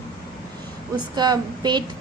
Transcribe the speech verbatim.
उसका पेट